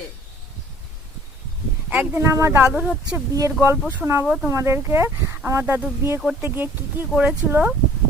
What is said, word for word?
একদিন আমার দাদুর হচ্ছে বিয়ের গল্প শোনাবো তোমাদেরকে, আমার দাদু বিয়ে করতে গিয়ে কি কি করেছিল।